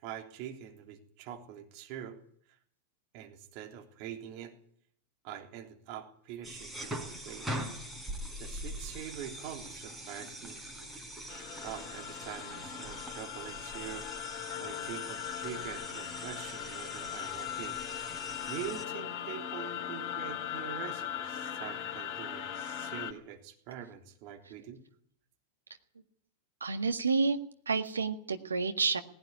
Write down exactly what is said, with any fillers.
fried chicken with chocolate syrup, and instead of hating it, I ended up finishing the whole plate. The sweet savory combo surprised me. Now, every time I smell chocolate syrup, I think of chicken and question whether I'm okay. Do you think people who create new recipes start by doing silly experiments like we do? Honestly, I think the great chef